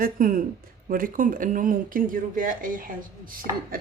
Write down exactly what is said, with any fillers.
نوريكم بانه ممكن نديروا بها اي حاجه.